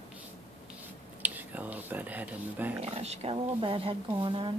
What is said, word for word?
She's got a little bedhead in the back. Yeah, she got a little bedhead going on.